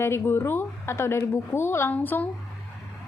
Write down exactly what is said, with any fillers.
dari guru atau dari buku langsung